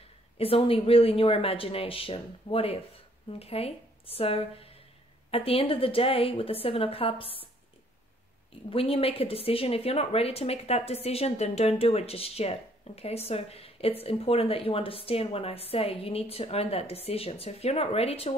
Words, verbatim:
is only really in your imagination. What if? Okay? So at the end of the day, with the Seven of Cups, when you make a decision, if you're not ready to make that decision, then don't do it just yet. Okay? So it's important that you understand when I say you need to own that decision. So if you're not ready to